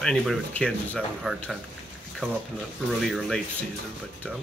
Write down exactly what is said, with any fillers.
Anybody with kids is having a hard time to come up in the early or late season, but um,